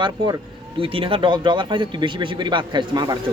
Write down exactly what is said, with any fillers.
তারপর তুই তিন হাজার ডলার পাইছে তুই বেশি বেশি করে ভাত খাইছিস মাথার চোখ